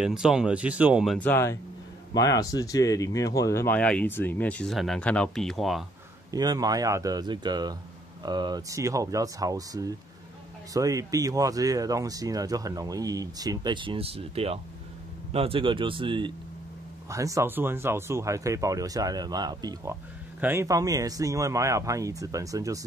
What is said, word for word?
严重了。其实我们在玛雅世界里面，或者是玛雅遗址里面，其实很难看到壁画，因为玛雅的这个呃气候比较潮湿，所以壁画这些东西呢就很容易侵被侵蚀掉。那这个就是很少数很少数还可以保留下来的玛雅壁画，可能一方面也是因为玛雅潘遗址本身就是